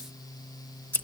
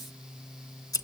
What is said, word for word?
(no speech)